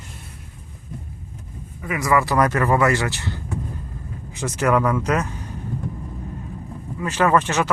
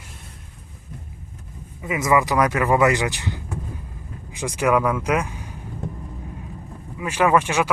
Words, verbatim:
Więc warto najpierw obejrzeć wszystkie elementy. Myślę właśnie, że to